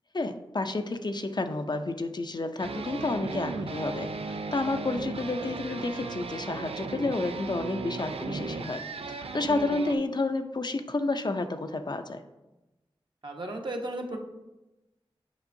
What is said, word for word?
হ্যাঁ, পাশে থেকে শেখানো বা ভিডিও টিউটোরিয়াল থাকলে কিন্তু অনেকে আগ্রহী হবে। তো আমার পরিচিত লোকদের কিন্তু দেখেছি যে সাহায্য পেলে ওরা কিন্তু অনেক বেশি আত্মবিশ্বাসী হয়। তো সাধারণত এই ধরনের প্রশিক্ষণ বা সহায়তা কোথায় পাওয়া যায়? সাধারণত এ ধরনের